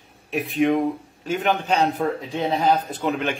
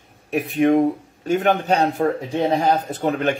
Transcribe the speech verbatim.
If you leave it on the pan for a day and a half, it's going to be like